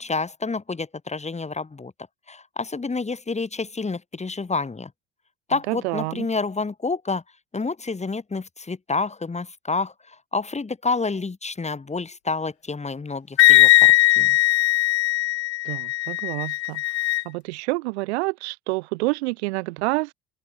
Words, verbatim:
часто находят отражение в работах, особенно если речь о сильных переживаниях. Так Это вот, да. например, у Ван Гога эмоции заметны в цветах и мазках, а у Фриды Кала личная боль стала темой многих ее картин. Да, согласна. А вот еще говорят, что художники иногда